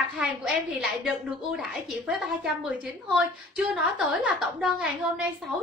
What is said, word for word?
Mặt hàng của em thì lại được được ưu đãi chỉ với ba trăm mười chín thôi. Chưa nói tới là tổng đơn hàng hôm nay sáu